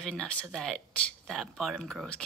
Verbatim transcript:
enough so that that bottom grows